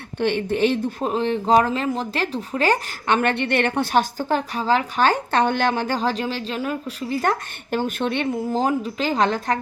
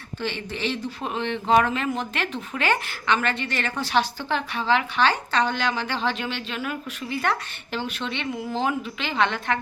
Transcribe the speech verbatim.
তো এই দুপুর গরমের মধ্যে দুপুরে আমরা যদি এরকম স্বাস্থ্যকর খাবার খাই তাহলে আমাদের হজমের জন্য খুব সুবিধা এবং শরীর মন দুটোই ভালো থাকবে।